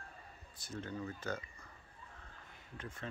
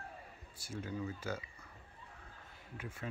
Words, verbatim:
children with the different